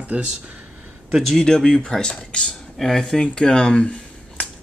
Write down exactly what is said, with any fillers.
this, the G W price hikes. And I think um,